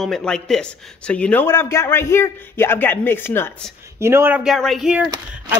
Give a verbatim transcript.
moment like this. So you know what I've got right here? Yeah, I've got mixed nuts. You know what I've got right here? I've